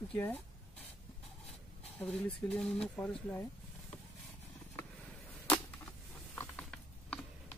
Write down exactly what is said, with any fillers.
तो क्या है, अब रिलीज के लिए न्यू फॉरेस्ट लाए।